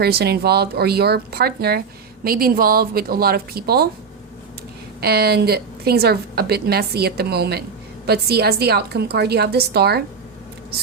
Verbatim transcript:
person involved, or your partner may be involved with a lot of people, and things are a bit messy at the moment. But see, as the outcome card, you have the Star.